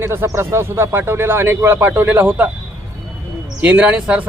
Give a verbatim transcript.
तसा प्रस्ताव सुद्धा पाठवलेला अनेक वेळा पाठवलेला होता. केंद्राने सर